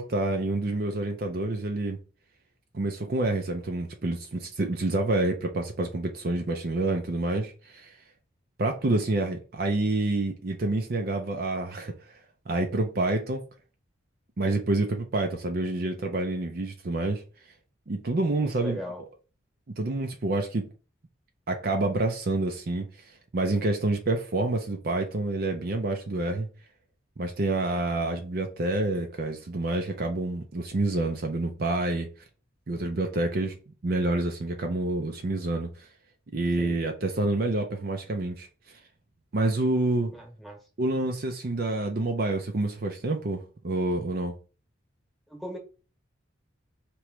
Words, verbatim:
tá, e um dos meus orientadores, ele começou com R, sabe? Então, tipo, ele utilizava R para participar das competições de machine learning e tudo mais. Pra tudo, assim, R. Aí, ele também se negava a, a ir pro Python, mas depois ele foi pro Python, sabe? Hoje em dia ele trabalha em NVIDIA e tudo mais. E todo mundo, sabe? Legal. Todo mundo, tipo, eu acho que acaba abraçando, assim. Mas em questão de performance do Python, ele é bem abaixo do R. Mas tem a- as bibliotecas e tudo mais que acabam otimizando, sabe? No NumPy e outras bibliotecas melhores, assim, que acabam otimizando. E Sim. até se tornando melhor performaticamente. Mas o, Mas, mas o lance, assim, da, do mobile, você começou faz tempo ou, ou não? eu